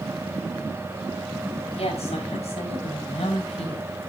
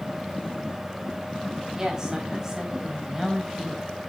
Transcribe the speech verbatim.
Yes, like I said, there are no people.